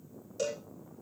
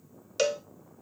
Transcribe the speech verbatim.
(no speech)